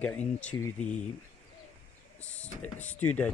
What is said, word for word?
Get into the Studa